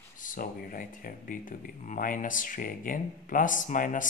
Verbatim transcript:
So we write here b to b minus three again, plus minus